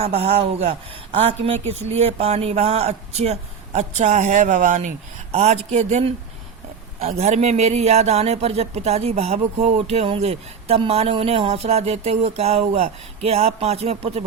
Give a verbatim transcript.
बहा होगा। आँख में किस लिए पानी, वहाँ अच्छा अच्छा है भवानी। आज के दिन घर में मेरी याद आने पर जब पिताजी भावुक हो उठे होंगे, तब माँ ने उन्हें हौसला देते हुए कहा होगा कि आप पांचवें पुत्र